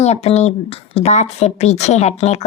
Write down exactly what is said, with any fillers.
अपनी बात से पीछे हटने को